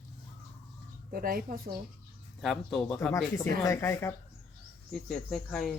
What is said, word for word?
ตัวใดพ่อโสถามตัวบ่ครับเด็กพิเศษใส่ไข่ครับพิเศษใส่ไข่